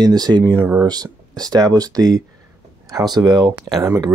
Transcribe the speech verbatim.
in the same universe, established the House of El, and I'm